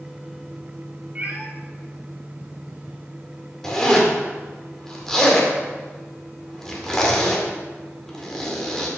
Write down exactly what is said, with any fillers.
(no speech)